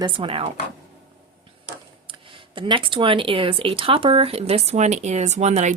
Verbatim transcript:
this one out. The next one is a topper. This one is one that I